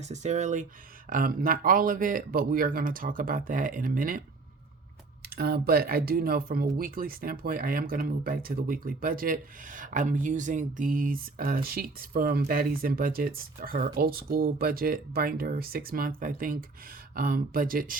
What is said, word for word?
necessarily, um, not all of it, but we are going to talk about that in a minute. Uh, but I do know from a weekly standpoint, I am going to move back to the weekly budget. I'm using these uh, sheets from Baddies and Budgets, her old school budget binder, six month, I think, um, budget